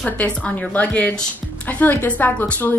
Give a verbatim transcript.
put this on your luggage. I feel like this bag looks really